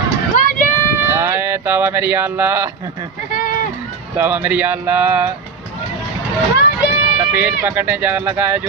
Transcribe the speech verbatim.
आए तौबा मेरी या अल्लाह, तौबा मेरी या अल्लाह। सफेद पकड़ने जगह लगा है जो